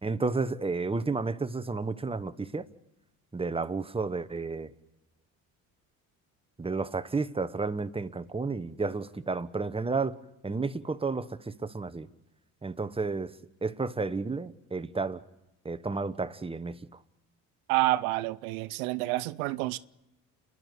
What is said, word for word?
Entonces, eh, últimamente eso se sonó mucho en las noticias del abuso de, de los taxistas realmente en Cancún y ya se los quitaron. Pero en general, en México todos los taxistas son así. Entonces, es preferible evitar eh, tomar un taxi en México. Ah, vale, ok, excelente. Gracias por el consejo.